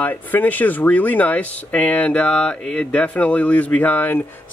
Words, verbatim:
Uh, it finishes really nice, and uh, it definitely leaves behind